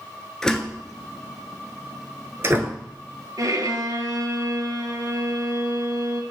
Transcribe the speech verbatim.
(no speech)